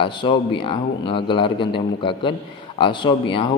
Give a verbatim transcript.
asabi'ahu ngagelarkeun teh mukakeun asabi'ahu